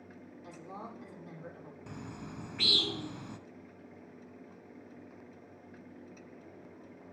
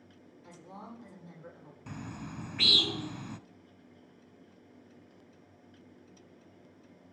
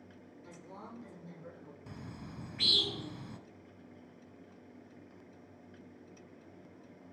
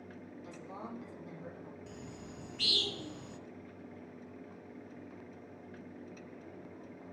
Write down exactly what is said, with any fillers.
as long as a member of